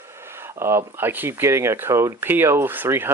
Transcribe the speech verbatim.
Uh, I keep getting a code P O three hundred.